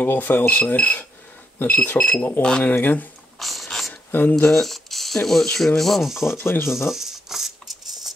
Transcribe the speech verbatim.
All fail safe. There's the throttle lock warning again, and uh, it works really well. I'm quite pleased with that.